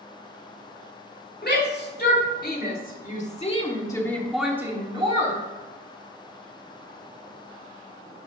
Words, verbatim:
Mister Penis, you seem to be pointing north.